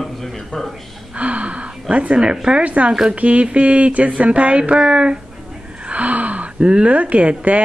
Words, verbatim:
What's in your purse? What's in her purse, Uncle Keefe? Just some paper? Look at that.